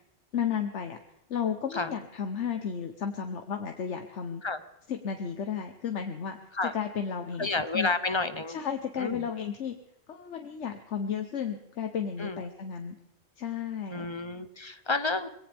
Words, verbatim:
นาน ๆ ไปอะ เราก็ไคม่่อยาะ กทำ ห้า นาทีซ้ำ ๆ หรอก เราอาจจะอยากทค่ะ ำ สิบ นาทีก็ได้ คือหมายถึงว่าคจะ่ะ กลายเป็นเราเองทขยันเวี่ ลาไปหน่อยหนึ่ง ใช่ จะกอลืายเป็นเราเองม ที่ เออ วันนี้อยากทำเยอะขึ้น กลายเป็นอย่างงี้ไปอืม เสียงั้น ใช่ อืม อา แล้ว